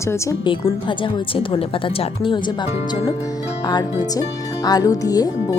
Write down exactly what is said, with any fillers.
হয়েছে বেগুন ভাজা হয়েছে, ধনেপাতা চাটনি হয়েছে বাপির জন্য, আর হয়েছে আলু দিয়ে